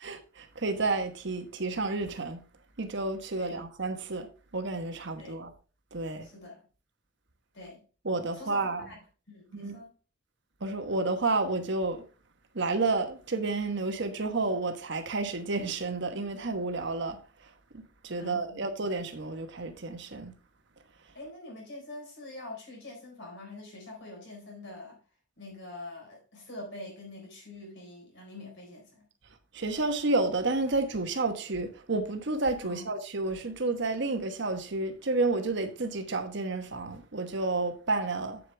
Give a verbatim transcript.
可以再提提上日程，一周去个两三次，我感觉差不对，多。对，是的，对，我的说实话，话，嗯，你说，我说我的话，我就来了这边留学之后，我才开始健身的，因为太无聊了，觉得啊，要做点什么，我就开始健身。哎，那你们健身是要去健身房吗？还是学校会有健身的那个设备跟那个区域可以让你免费健身？学校是有的，但是在主校区，我不住在主校区，我是住在另一个校区，这边我就得自己找健身房，我就办了，